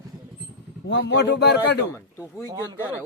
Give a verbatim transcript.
હું મોઢું બહાર કાઢું તું હુઈ ગયો ત્યારે